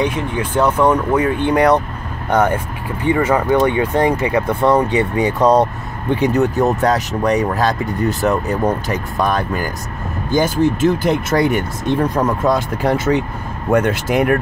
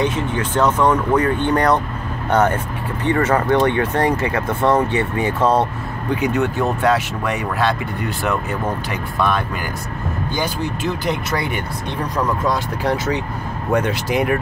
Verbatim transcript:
to your cell phone or your email. Uh, if computers aren't really your thing, pick up the phone, give me a call. We can do it the old-fashioned way, and we're happy to do so. It won't take five minutes. Yes, we do take trade-ins, even from across the country, whether standard